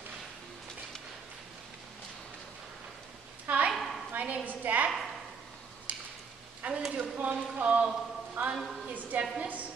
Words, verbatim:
Hi, my name is Dak. I'm going to do a poem called On His Deafness.